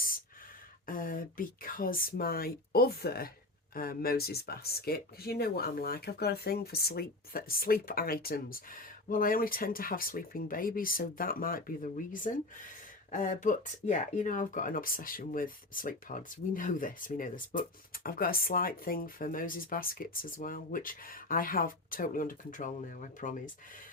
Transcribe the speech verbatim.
uh, because my other uh, Moses basket, because you know what I'm like, I've got a thing for sleep th sleep items. Well, I only tend to have sleeping babies, so that might be the reason. Uh, but yeah, you know, I've got an obsession with sleep pods. We know this, we know this. But I've got a slight thing for Moses baskets as well, which I have totally under control now, I promise.